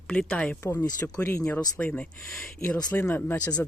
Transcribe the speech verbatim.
облітає повністю коріння рослини, і рослина наче